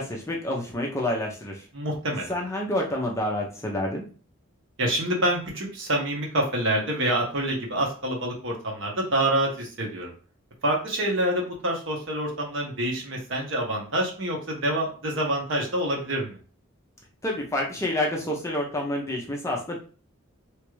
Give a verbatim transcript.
seçmek alışmayı kolaylaştırır. Muhtemelen. Sen hangi ortamda daha rahat hissederdin? Ya şimdi ben küçük, samimi kafelerde veya atölye gibi az kalabalık ortamlarda daha rahat hissediyorum. Farklı şehirlerde bu tarz sosyal ortamların değişimi sence avantaj mı yoksa deva- dezavantaj da olabilir mi? Tabii farklı şeylerde sosyal ortamların değişmesi aslında